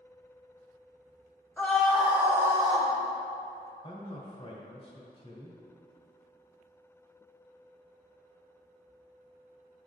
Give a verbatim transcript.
I'm not frightened, said Kitty.